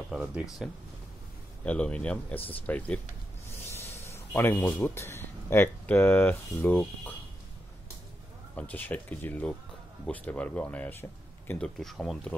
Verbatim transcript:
আপনারা দেখছেন aluminium SS পাইপের, অনেক মজবুত। একটা লোক পঞ্চাশ ষাট কেজির লোক বসতে পারবে অনায়াসে, কিন্তু একটু সমান্তরাল